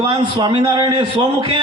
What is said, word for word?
ભગવાન સ્વામિનારાયણે સ્વમુખે